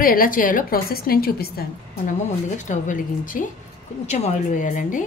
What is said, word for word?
ఎలా చేయాలో ప్రాసెస్ నేను చూపిస్తాను. మనము ముందుగా స్టవ్ వెలిగించి కొంచెం ఆయిల్ వేయాలండి.